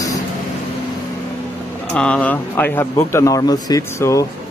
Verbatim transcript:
uh, I have booked a normal seat, so